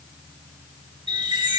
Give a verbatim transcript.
(no speech)